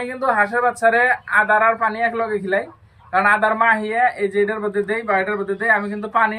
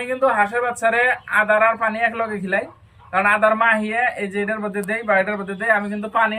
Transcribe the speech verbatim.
কিন্তু হাঁসের বাচ্চারে আদার আর পানি এক লগে খিলাই, কারণ আদার মা হিয়ে এই যে এটার মধ্যে দেই বা এটার মধ্যে দেই, আমি কিন্তু পানি